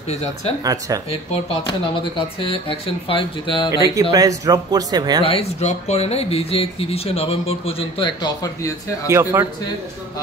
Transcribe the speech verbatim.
পেয়ে যাচ্ছেন। আচ্ছা, এরপর পাচ্ছেন আমাদের কাছে অ্যাকশন ফাইভ, যেটা এটা কি প্রাইস ড্রপ করছে ভাইয়া? প্রাইস ড্রপ করে নাই, ডিজে তিরিশে নভেম্বর পর্যন্ত একটা অফার দিয়েছে। আজকে হচ্ছে